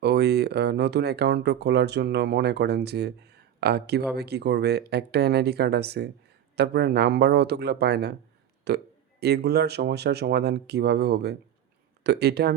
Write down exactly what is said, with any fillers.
ওই আ নতুন অ্যাকাউন্টও খোলার জন্য মনে করেন যে আ কিভাবে কি করবে? একটা এনআইডি কার্ড আছে। তারপরে নাম্বারও অতগুলা পায় না। তো এগুলার সমস্যার সমাধান কিভাবে হবে? তো এটা আমি